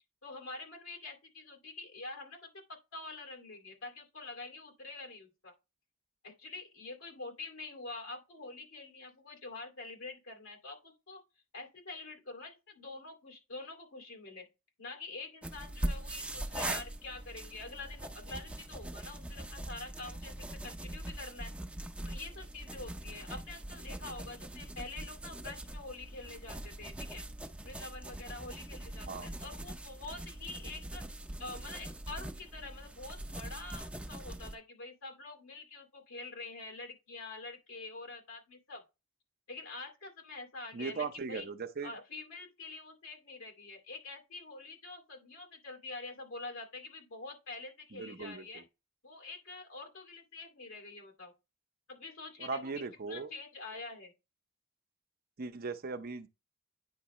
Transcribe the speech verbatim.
तो हमारे मन में एक ऐसी चीज होती है कि यार हम ना सबसे पक्का वाला रंग लेंगे, ताकि उसको लगाएंगे वो उतरेगा नहीं उसका। एक्चुअली ये कोई मोटिव नहीं हुआ। आपको होली खेलनी है, आपको कोई त्योहार सेलिब्रेट करना है, तो आप उसको ऐसे सेलिब्रेट करो ना जिससे दोनों खुश, दोनों को खुशी मिले। ना कि एक इंसान जो है वो ये सोच रहा है यार क्या करेंगे अगला दिन, अगला दिन भी तो होगा ना, उस दिन अपना सारा काम जैसे से कंटिन्यू भी करना है। तो ये सब चीजें होती है। आपने आजकल देखा होगा जैसे पहले लोग ना ब्रश में होली खेलने जाते थे, ठीक है, वृंदावन वगैरह होली खेलने जाते थे, और वो बहुत ही एक अ, मतलब एक पर्व की तरह, मतलब बहुत बड़ा उत्सव होता था कि भाई सब लोग मिल के उसको खेल रहे हैं, लड़कियां लड़के औरत आदमी सब। लेकिन आज का समय ऐसा आ गया ये है तो ना आप कि सही कह रहे भाई हो। जैसे फीमेल्स के लिए वो सेफ नहीं रह गई है। एक ऐसी होली जो सदियों से चलती आ रही है, ऐसा बोला जाता है कि भाई बहुत पहले से खेली जा बिल्कुल रही है, बिल्कुल। वो एक औरतों के लिए सेफ नहीं रह गई है, बताओ। अब भी सोच के और आप देखो ये कि देखो कितना चेंज आया है। कि जैसे अभी